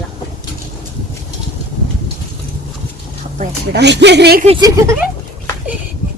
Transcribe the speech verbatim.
apa yang sudah mereka cakap kan?